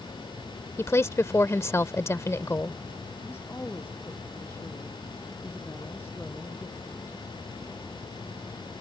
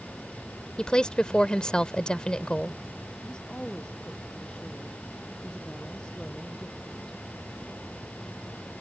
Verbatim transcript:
He placed before himself a definite goal.